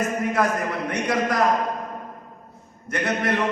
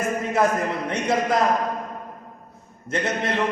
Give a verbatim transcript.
का सेवन नहीं करता, जगत में लोग